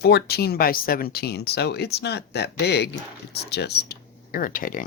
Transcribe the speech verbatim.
fourteen by seventeen, so it's not that big, it's just irritating.